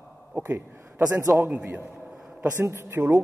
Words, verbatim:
Okay, das entsorgen wir. Das sind Theologen